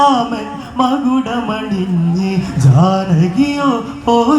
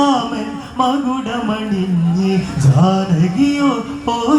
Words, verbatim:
മകുടമണിഞ്ഞ് ജാനകിയോ പോ